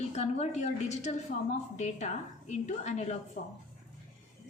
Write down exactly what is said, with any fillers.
will convert your digital form of data into analog form.